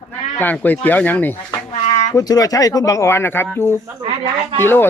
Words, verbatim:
ร้านก๋วยเตี๋ยวยังนี่คุณสุรชัยคุณบางอ่อนนะครับอยู่กิโล